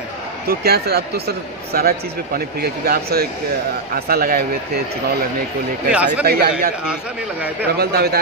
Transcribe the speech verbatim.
तो क्या सर, अब तो सर सारा चीज़ पे पानी फिर गया, क्योंकि आप सर एक आशा लगाए हुए थे चुनाव लड़ने को लेकर, आशा नहीं लगाए थे, प्रबल दावेदार